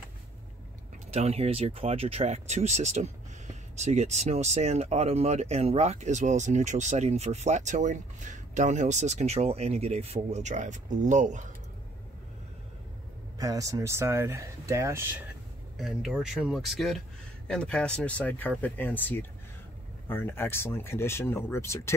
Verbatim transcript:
Down here is your Quadra-Trac two system. So you get snow, sand, auto, mud, and rock, as well as a neutral setting for flat towing, downhill assist control, and you get a four-wheel drive low. Passenger side dash and door trim looks good, and the passenger side carpet and seat are in excellent condition, no rips or tears.